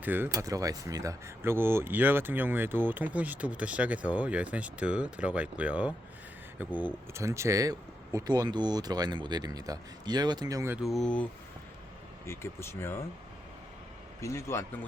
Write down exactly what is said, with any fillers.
시트 다 들어가 있습니다. 그리고 이 열 같은 경우에도 통풍 시트부터 시작해서 열선 시트 들어가 있고요. 그리고 전체 오토원도 들어가 있는 모델입니다. 이 열 같은 경우에도 이렇게 보시면 비닐도 안 뜬 곳이